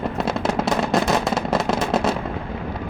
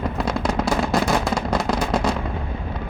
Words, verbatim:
(no speech)